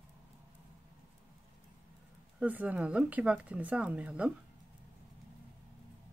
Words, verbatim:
Hızlanalım ki vaktinizi almayalım.